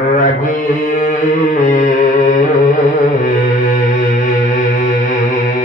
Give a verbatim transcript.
الرحيم